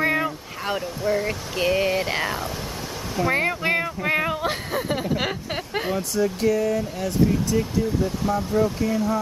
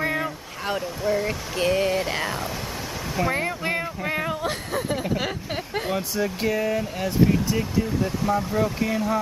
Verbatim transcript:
How to work it out. Once again, as predicted with my broken heart.